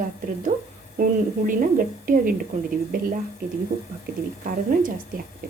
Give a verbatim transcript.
ಗಾತ್ರದ್ದು ಹುಳಿನ ಗಟ್ಟಿಯಾಗಿ ಇಟ್ಕೊಂಡಿದ್ದೀವಿ. ಬೆಲ್ಲ ಹಾಕಿದ್ದೀವಿ, ಉಪ್ಪು ಹಾಕಿದ್ದೀವಿ. ಖಾರನ ಜಾಸ್ತಿ ಹಾಕಬೇಕು.